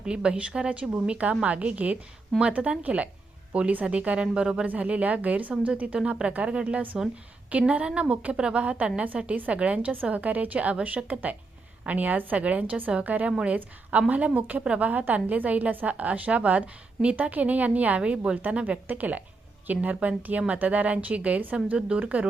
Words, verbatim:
आपली बहिष्काराची भूमिका मागे घेत मतदान केलंय। पोलीस अधिकाऱ्यांबरोबर झालेल्या गैरसमजुतीतून हा प्रकार घडला असून किन्नरांना मुख्य प्रवाहात आणण्यासाठी सगळ्यांच्या सहकार्याची आवश्यकता आहे आणि आज सगळ्यांच्या सहकार्यामुळेच आम्हाला मुख्य प्रवाहात आणले जाईल असा आशावाद नीता केने यांनी यावेळी बोलताना व्यक्त केलाय। किन्नरपंथीय मतदारांची गैरसमजूत दूर करून